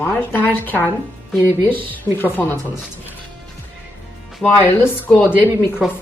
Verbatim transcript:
var derken yeni bir mikrofonla tanıştım. Wireless Go diye bir mikrofon.